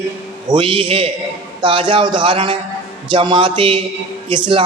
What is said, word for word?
हुई है। ताज़ा उदाहरण जमात इस्लामी